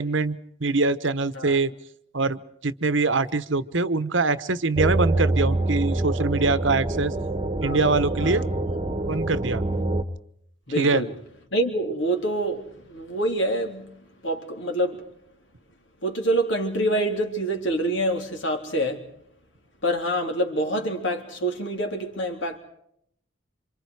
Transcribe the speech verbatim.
Media channel थे और जितने भी आर्टिस्ट लोग थे उनका एक्सेस इंडिया में बंद कर दिया, उनकी सोशल मीडिया का एक्सेस इंडिया वालों के लिए बंद कर दिया। ठीक है, नहीं वो, वो तो वही है पॉप, मतलब वो तो चलो कंट्री वाइड जो चीज़ें चल रही हैं उस हिसाब से है, पर हाँ मतलब बहुत इम्पैक्ट सोशल मीडिया पे कितना इम्पैक्ट